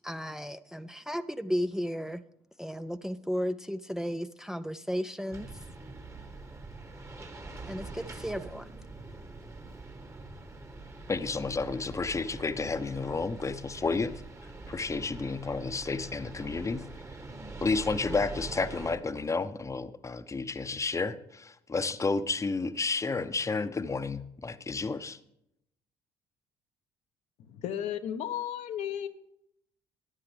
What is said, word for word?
I am happy to be here and looking forward to today's conversations. And it's good to see everyone. Thank you so much, Doctor Lisa. Appreciate you. Great to have you in the room. Grateful for you. Appreciate you being part of the space and the community. Elise, once you're back, just tap your mic, let me know, and we'll uh, give you a chance to share. Let's go to Sharon. Sharon, good morning. Mic is yours. Good morning.